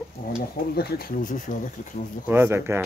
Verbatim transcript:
والله خور ذاك الكلوز وشو هذاك الكلوز هذاك